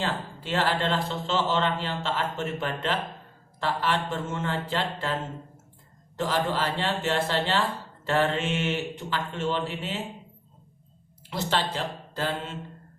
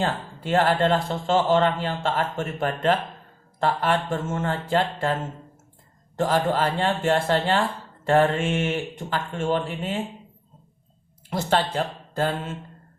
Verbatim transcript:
Ya, dia adalah sosok orang yang taat beribadah, taat bermunajat, dan doa-doanya biasanya dari Jumat Kliwon ini mustajab, dan